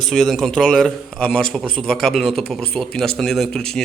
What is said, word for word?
Jest tu jeden kontroler, a masz po prostu dwa kable, no to po prostu odpinasz ten jeden, który ci nie